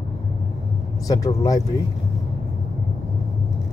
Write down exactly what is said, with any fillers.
Central Library.